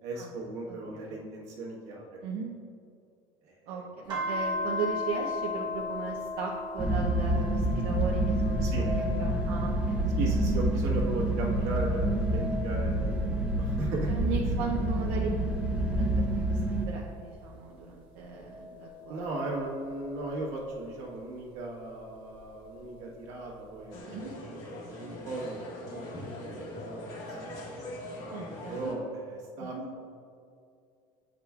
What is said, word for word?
Esco comunque con delle intenzioni chiare. Mh-mh. Oka ma, ehm, quando dici esci proprio come stacco dal da questi lavori che sono Sì. impegnativi a ca ah, okay. Sì, sì, sì, ho bisogno proprio di camminare per dimenticare di tutto. E ogni quanto magari puoi prenderti questi break, diciamo, durante la tua No, è un no, io faccio diciamo un'unica un'unica tirata, poi faccio un po' di esatto, esatto. Okay. Però, ehm, stacco.